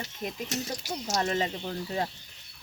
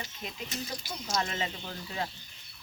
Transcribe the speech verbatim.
খেতে কিন্তু খুব ভালো লাগে বন্ধুরা।